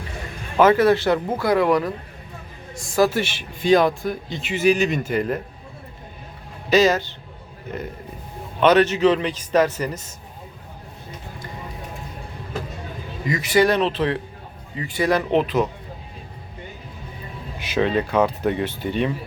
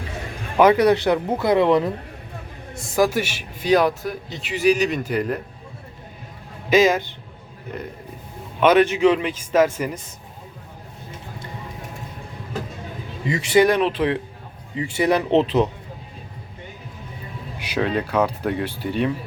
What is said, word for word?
Arkadaşlar bu karavanın satış fiyatı iki yüz elli bin T L. Eğer e, aracı görmek isterseniz Yükselen Oto Yükselen Oto şöyle kartı da göstereyim.